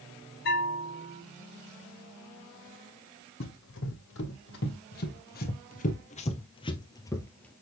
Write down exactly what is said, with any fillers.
(no speech)